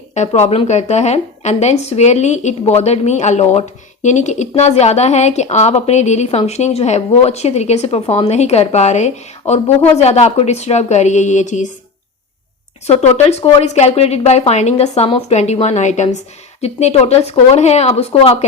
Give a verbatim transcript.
Problem करता है। And then स्वेयरली it bothered me a lot, यानी कि इतना ज़्यादा है कि आप अपनी डेली फंक्शनिंग जो है वो अच्छे तरीके से परफॉर्म नहीं कर पा रहे और बहुत ज़्यादा आपको डिस्टर्ब कर रही है ये चीज़। So total score is calculated by finding the some of twenty one items. जितने टोटल स्कोर हैं अब उसको आप